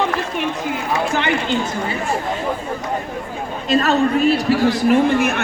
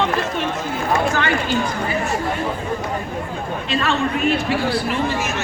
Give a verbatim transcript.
I'm just going to dive into it. And I'll read because normally I